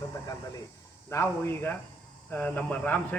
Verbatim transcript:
ಅಂತಕ್ಕಂಥಲ್ಲಿ ನಾವು ಈಗ ನಮ್ಮ ರಾಮ್